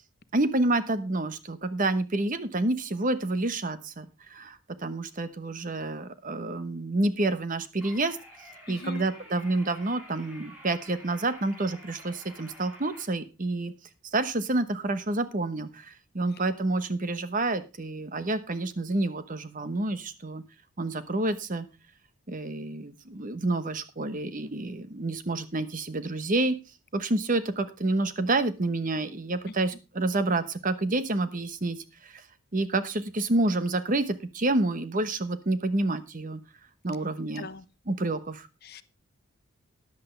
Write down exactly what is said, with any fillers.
Они понимают одно, что когда они переедут, они всего этого лишатся, потому что это уже, э, не первый наш переезд. И Мгм. когда-то давным-давно, там пять лет назад, нам тоже пришлось с этим столкнуться, и старший сын это хорошо запомнил. И он поэтому очень переживает. И, а я, конечно, за него тоже волнуюсь, что он закроется, э, в в новой школе и не сможет найти себе друзей. В общем, все это как-то немножко давит на меня, и я пытаюсь разобраться, как и детям объяснить, и как все таки с мужем закрыть эту тему и больше вот не поднимать ее на уровне Да. упреков.